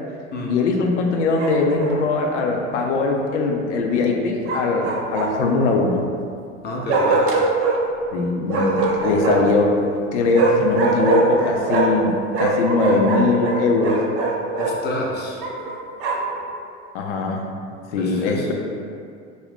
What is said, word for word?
Y él hizo un contenido donde él entró al, al pagó el, el, el V I P al, a la Fórmula uno. Ah, okay. Y le salió, creo, si no me equivoco, casi, casi nueve mil euros. Ostras. Ajá, sí, pues, eso.